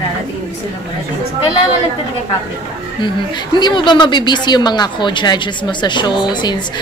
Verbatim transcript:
Narating gusto na marating. So, kailangan lang talaga copy ka. Mm-hmm. Hindi mo ba mabibisi yung mga co-judges mo sa show since